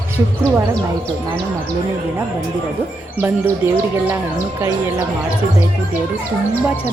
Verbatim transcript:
ಶುಕ್ರವಾರ ನೈಟು ನಾನು ಮೊದಲನೇ ದಿನ ಬಂದಿರೋದು. ಬಂದು ದೇವರಿಗೆಲ್ಲ ಹಣ್ಣು ಕಾಯಿ ಎಲ್ಲ ಮಾಡಿಸಿದ್ದಾಯಿತು. ದೇವರು ತುಂಬ ಚೆನ್ನಾಗಿ